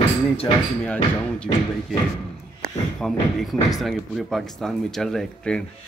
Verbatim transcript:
इतनी चाह कि मैं आज जाऊँ जिमी भाई के फार्म को देखूँ, जिस तरह के पूरे पाकिस्तान में चल रहा है एक ट्रेंड।